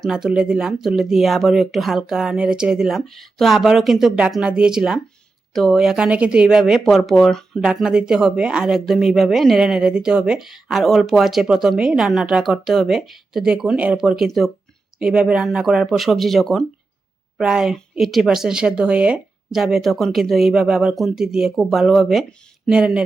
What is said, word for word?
ঢাকনা তুলে দিলাম, তুলে দিয়ে আবারও একটু হালকা নেড়ে চেড়ে দিলাম। তো আবারও কিন্তু ঢাকনা দিয়েছিলাম। তো এখানে কিন্তু এইভাবে পরপর ঢাকনা দিতে হবে আর একদম এইভাবে নেড়ে নেড়ে দিতে হবে আর অল্প আঁচে প্রথমেই রান্নাটা করতে হবে। তো দেখুন এরপর কিন্তু এইভাবে রান্না করার পর সবজি যখন প্রায় এইট্টি পার্সেন্ট সেদ্ধ হয়ে যাবে তখন কিন্তু এইভাবে আবার খুন্তি দিয়ে খুব ভালোভাবে নেড়ে নেড়ে